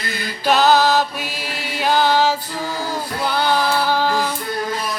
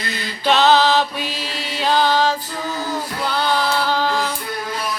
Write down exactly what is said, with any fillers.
Top we are so far.